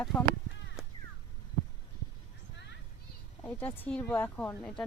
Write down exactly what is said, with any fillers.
এখন এটা ছিড়বো এখন এটা